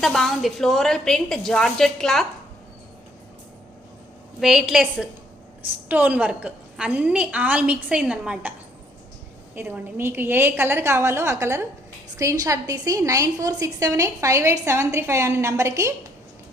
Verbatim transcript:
ఎంత బాగుంది, floral print, georgette cloth, weightless, stone work అన్నీ ఆల్ మిక్స్ అయిందనమాట. ఇదిగోండి, మీకు ఏ కలర్ కావాలో ఆ కలర్ స్క్రీన్ షాట్ తీసి nine four six seven eight five eight seven three five అనే నెంబర్కి